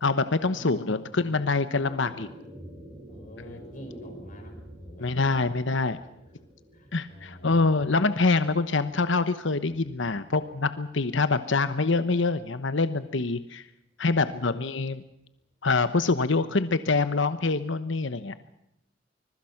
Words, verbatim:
เอาแบบไม่ต้องสูงเดี๋ยวขึ้นบันไดกันลำบากอีกนี่ตกมาไม่ได้ไม่ได้เออแล้วมันแพงไหมคุณแชมป์เท่าๆที่เคยได้ยินมาพวกนักดนตรีถ้าแบบจ้างไม่เยอะไม่เยอะอย่างเงี้ยมาเล่นดนตรีให้แบบเออมีเอ่อผู้สูงอายุขึ้นไปแจมร้องเพลงนู่นนี่อะไรเงี้ย